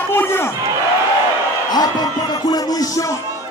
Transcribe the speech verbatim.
Moja hapa mpaka kule mwisho.